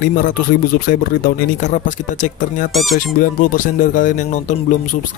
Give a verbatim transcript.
lima ratus ribu subscriber di tahun ini, karena pas kita cek ternyata coy sembilan puluh persen dari kalian yang nonton belum subscribe.